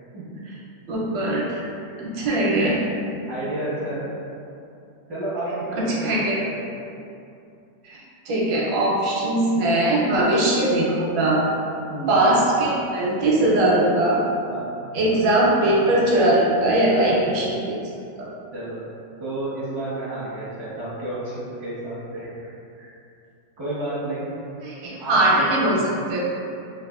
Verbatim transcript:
ओह God, अच्छा idea है। Idea अच्छा है। चलो अब तुम अच्छा पूछो। आइडिया है। ठीक है, ऑप्शंस है। भविष्य देखूंगा, हम्म। पास्ट के गलती सुधारूंगा, हाँ। एग्जाम पेपर चुरा लूंगा, या लाइव मशीन बेच दूंगा। चलो, तो इस बार मैं हार गया शायद आपके ऑप्शंस के हिसाब से। कोई बात नहीं। नहीं, आप हार नहीं बोल सकते।